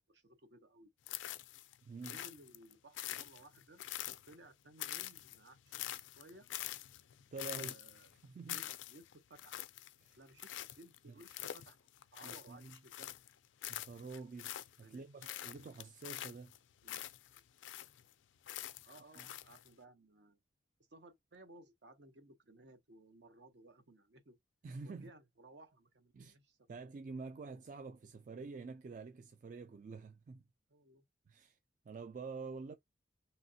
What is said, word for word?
بشرته بيضة قوي. مم. نزل البحر مرة واحدة وطلع تاني يوم قعدت شوية طلع جلده اتفتح. لا مش جلده جلده اتفتح اتعور وعايش في الدم. خرابي هتلاقي بشرته حساسة ده. اه اه قعدنا بقى ن- السفرية باظت، قعدنا نجيب له كريمات ونمرضه بقى ونعمله ورجعنا وروحنا ما كملناش السفرية. ساعات يجي معاك واحد صاحبك في سفرية ينكد عليك السفرية كلها. اه والله. انا ب... والله